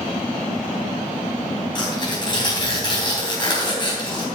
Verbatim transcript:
(no speech)